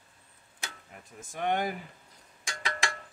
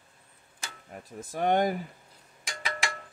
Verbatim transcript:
Out to the side.